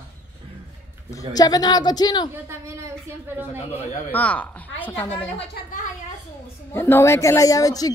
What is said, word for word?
Chepe no es cochino. Yo también siempre lo negué. Ah, Ay, la cara le voy a echar gas allá a su, su No ve que la llave chiquita.